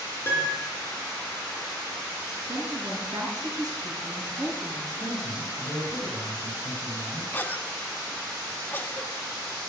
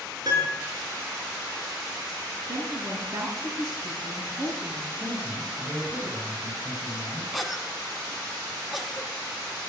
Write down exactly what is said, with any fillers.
Thank you very much for speaking. Thank you. Thank you.